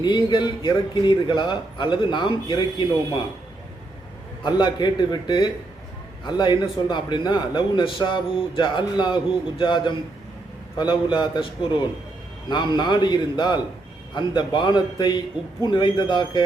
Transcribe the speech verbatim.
நீங்கள் இறக்கினீர்களா அல்லது நாம் இறக்கினோமா? அல்லாஹ் கேட்டுவிட்டு அல்லாஹ் என்ன சொல்றான் அப்படின்னா, லவ் நஷாவு ஜஅல்நாஹு உஜாஜம் ஃபலவுலா தஷ்குரூன், நாம் நாடு இருந்தால் அந்த பானத்தை உப்பு நிறைந்ததாக